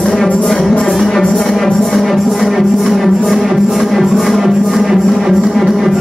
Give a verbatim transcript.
(no speech)